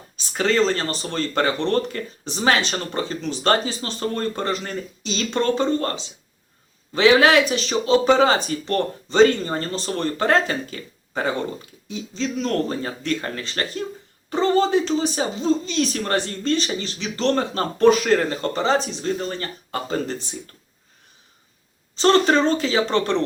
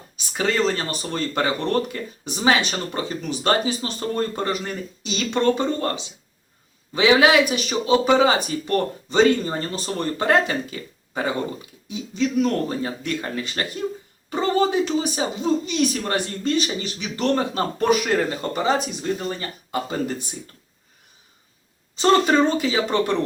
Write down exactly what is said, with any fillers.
скривлення носової перегородки, зменшену прохідну здатність носової порожнини і прооперувався. Виявляється, що операції по вирівнюванню носової перетинки, перегородки і відновлення дихальних шляхів проводилося в вісім разів більше, ніж відомих нам поширених операцій з видалення апендициту. В сорок три роки я прооперував.